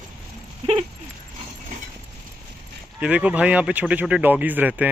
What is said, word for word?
ये देखो भाई, यहाँ पे छोटे छोटे डॉगीज रहते हैं।